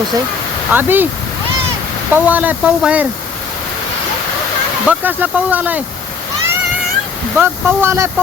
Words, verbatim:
आबी पाऊ आलाय, पाऊ बाहेर बघ कसला पाऊ आलाय, बघ पाऊ आलाय.